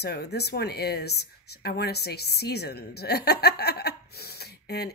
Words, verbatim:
So this one is, I want to say seasoned. And